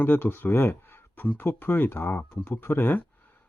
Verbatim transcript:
상대 도수의 분포표이다. 분포표래.